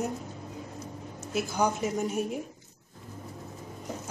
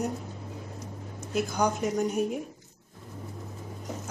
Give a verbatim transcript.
एक half lemon है ये।